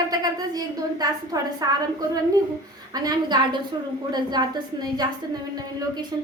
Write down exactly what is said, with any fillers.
करता करताच एक दोन तास थोडासा आराम करून निघू आणि आम्ही गार्डन सोडून कुठं जातच नाही. जास्त नवीन नवीन लोकेशन